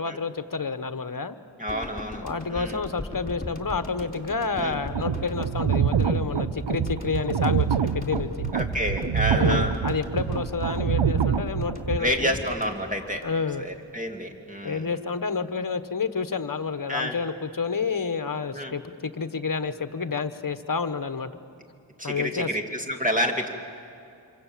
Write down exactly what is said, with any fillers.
తర్వాత చెప్తారు కదా నార్మల్గా, వాటి కోసం సబ్స్క్రైబ్ చేసినప్పుడు ఆటోమేటిక్గా నోటిఫికేషన్ వస్తూ ఉంటుంది. ఈ మధ్యలో మొన్న చిక్రీ చిక్రీ అని సాంగ్ వచ్చింది పెద్ద నుంచి, అది ఎప్పుడెప్పుడు వస్తుందా అని వెయిట్ చేస్తుంటే అదే నోటిఫికేషన్ వెయిట్ చేస్తూ ఉన్నాం అనమాట. అయితే వెయిట్ చేస్తూ ఉంటే నోటిఫికేషన్ వచ్చింది, చూశాను నార్మల్గా రామ్ చరణ్ కూర్చొని ఆ స్టెప్ చిక్రీ చిక్రీ అనే స్టెప్కి డ్యాన్స్ చేస్తూ ఉన్నాడు అనమాట. చిక్రీ చిక్రీ చూసినప్పుడు ఎలా అనిపించింది?